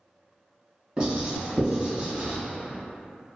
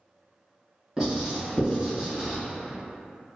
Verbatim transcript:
(no speech)